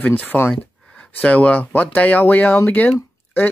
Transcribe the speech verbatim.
Everything's fine. So, uh, what day are we on again?